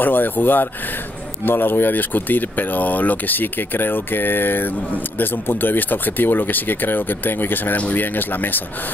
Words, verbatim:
forma de jugar. No las voy a discutir, pero lo que sí que creo que, desde un punto de vista objetivo, lo que sí que creo que tengo y que se me da muy bien es la mesa.